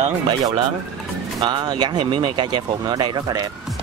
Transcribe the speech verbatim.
lớn, bể dầu lớn. Đó, gắn thêm miếng mica che phùn nữa, đây rất là đẹp.